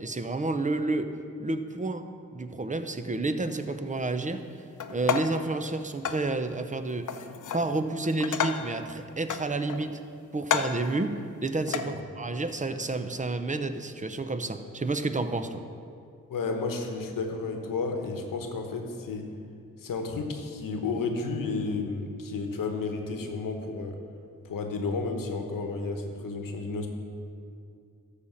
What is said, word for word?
Et c'est vraiment le, le, le point du problème, c'est que l'État ne sait pas comment réagir. Euh, les influenceurs sont prêts à, à faire de, pas repousser les limites, mais à être à la limite pour faire des vues. L'État ne sait pas comment réagir, ça, ça, ça mène à des situations comme ça. Je sais pas ce que tu en penses, toi. Ouais, moi je suis, je suis d'accord avec toi et je pense qu'en fait c'est, c'est un truc qui aurait dû et qui est, tu vois, mérité sûrement pour, pour Adé Laurent, même si encore il y a cette présomption d'innocence.